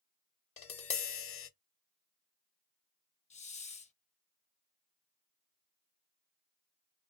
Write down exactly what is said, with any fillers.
(no speech)